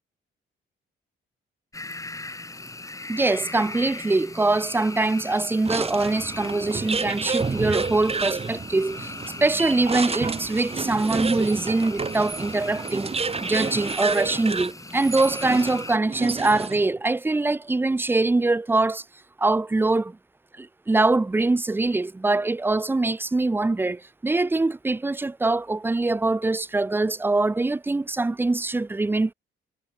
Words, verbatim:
Yes, completely. Because sometimes a single honest conversation can shift your whole perspective, especially when it's with someone who listens without interrupting, judging, or rushing you. And those kinds of connections are rare. I feel like even sharing your thoughts out loud loud brings relief, but it also makes me wonder, do you think people should talk openly about their struggles, or do you think some things should remain